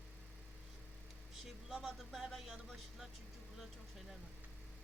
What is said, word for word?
Bir şey bulamadım mı hemen yanı başında, çünkü burada çok şeyler var.